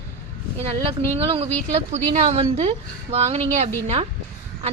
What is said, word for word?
நல்லா நீங்களும் உங்கள் வீட்டில் புதினா வந்து வாங்கினீங்க அப்படின்னா